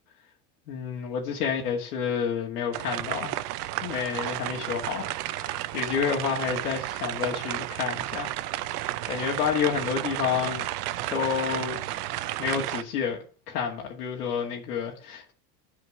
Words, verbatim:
嗯，我之前也是没有看到，因为还没修好。有机会的话，还再想再去看一下。感觉巴黎有很多地方都没有仔细的看吧，比如说那个